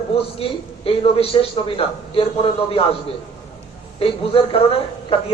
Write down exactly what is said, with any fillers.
বুঝ কি এই নবী শেষ নবী না, এরপরে নবী আসবে। এই বুঝের কারণে